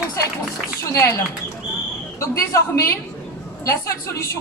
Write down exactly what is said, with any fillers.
Conseil constitutionnel. Donc désormais, la seule solution